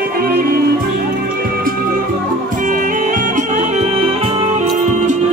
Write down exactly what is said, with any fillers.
(no speech)